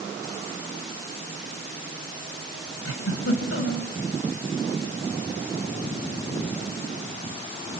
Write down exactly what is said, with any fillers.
(no speech)